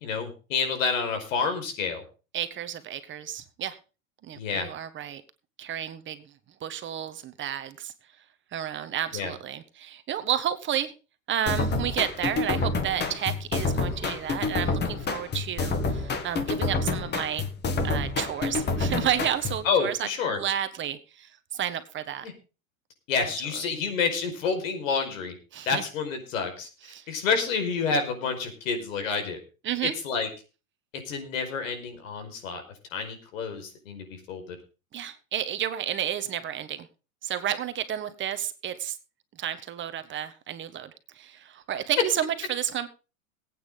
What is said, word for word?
you know, handle that on a farm scale. Acres of acres. Yeah. Yep, you Yeah. are right. Carrying big bushels and bags around, Yeah. absolutely. You know, well, hopefully, um, we get there, and I hope that tech is going to do that, and I'm looking forward to, um, giving up some of my, uh, chores, my household Oh, chores. for I'd sure. gladly sign up for that, Yes, you say absolutely. you mentioned folding laundry. That's one that sucks, especially if you have a bunch of kids like I do. Mhm. It's like it's a never-ending onslaught of tiny clothes that need to be folded. Yeah, it it you're right, and it is never ending. So right when I get done with this, it's time to load up a a new load. Alright, thank you so much for this con